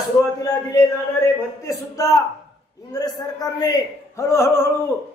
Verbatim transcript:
सुरुवातीला दिले जाणारे भत्ते सुद्धा इंग्रज सरकारने हळूहळू हळू